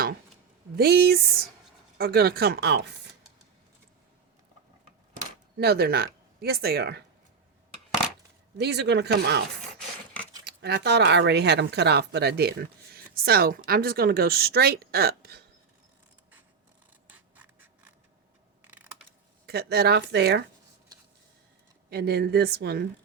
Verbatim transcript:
these are going to come off. No, they're not. Yes, they are. These are going to come off. And I thought I already had them cut off, but I didn't. So, I'm just going to go straight up. Cut that off there. And then this one